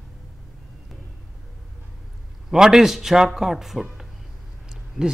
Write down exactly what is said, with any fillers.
What is Charcot foot?